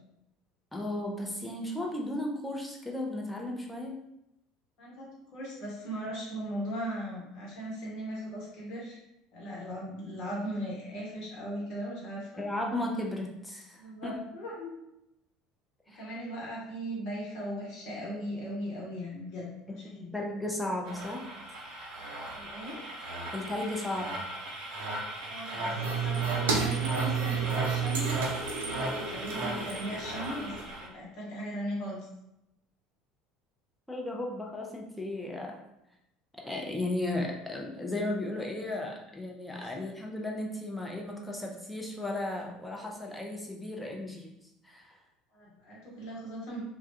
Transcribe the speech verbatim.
اه بس يعني مش هما بيدونا كورس كده وبنتعلم شوية؟ انا خدت كورس بس ما اعرفش هو الموضوع عشان سني ما خلاص كبر. لا العض- العظم قافش قوي كده مش عارفة. العظمة كبرت. بالظبط. وكمان الوقعة فيه بايخة ووحشة قوي قوي قوي يعني بجد وحشة جدا. التلج صعب صح؟ الايه؟ التلج صعب. هو التلج صعب وكمان اصلا بيبقى الشمع. تقريبا بتعمليها الشمع بس لا التلج حاجة تانية خالص. تلج هوب خلاص انتي يعني زي ما بيقولوا ايه، يعني الحمد لله ان انتي ما ايه ما اتكسرتيش ولا ولا حصل اي سيفير انجريز. انا فقرته كلها خاصة